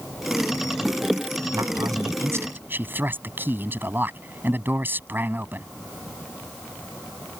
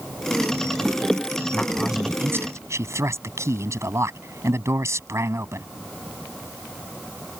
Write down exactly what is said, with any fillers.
Not long in an instant, she thrust the key into the lock, and the door sprang open.